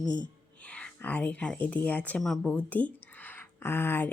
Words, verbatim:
মেয়ে। আর এখানে এদিকে আছে আমার বৌদি, আর